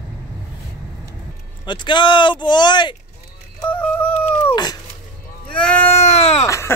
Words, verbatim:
Let's go, boy! Woo! Yeah!